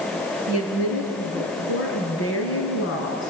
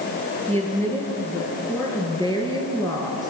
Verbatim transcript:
He admitted the court very applause.